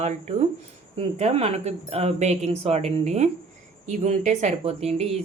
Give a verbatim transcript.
Salt ఇంకా మనకు baking soda అండి. ఇవి ఉంటే సరిపోతాయండి.